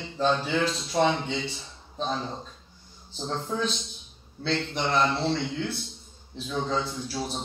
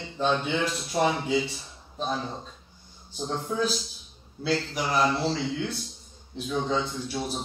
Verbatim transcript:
The idea is to try and get the unhook. So the first method that I normally use is we'll go to the jaws of